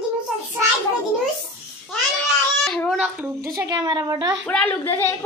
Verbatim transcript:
Subscribe गरिदिनुस्। Ronak लुक्दैछ क्यामेराबाट, पुरा लुक्दैछ।